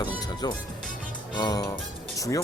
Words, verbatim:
자동차죠. 어, 중형